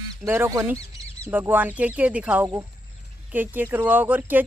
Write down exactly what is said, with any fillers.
बेरो को नहीं भगवान के के दिखाओगो, के के करवाओगे और के